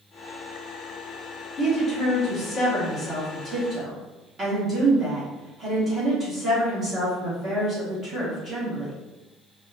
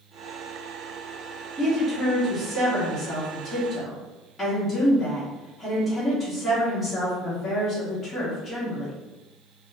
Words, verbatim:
He had determined to sever himself from Tifto, and in doing that, had intended to sever himself from affairs of the church generally.